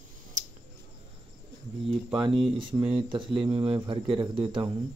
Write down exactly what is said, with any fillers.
ये पानी इसमें तसले में मैं भर के रख देता हूँ।